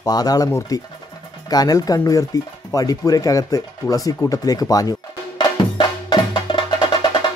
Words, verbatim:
പാതാളമൂർത്തി കനൽ കണ്ണുയർത്തി പടിപ്പുരയ്ക്കകത്ത് തുളസിക്കൂട്ടത്തിലേക്ക് പാഞ്ഞു.